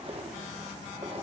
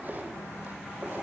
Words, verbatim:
(no speech)